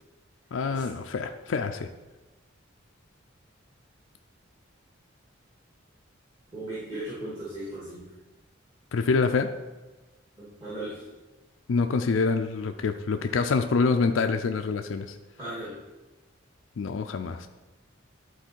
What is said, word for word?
Ah, no, fair, fair, sì. veintiocho punto seis por ciento. ¿Prefiere la fea? Ándale, No consideran lo que, lo que causan los problemas mentales en las relaciones. ándale. No, jamás.